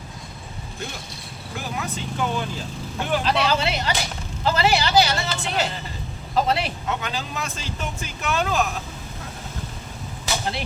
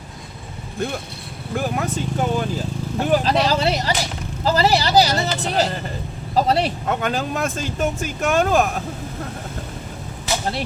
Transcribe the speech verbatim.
đưa đưa Mexico nè đưa anh này ông anh này anh này ông anh này anh này anh đang xí ông anh này ông anh đang Mexico nữa ông anh này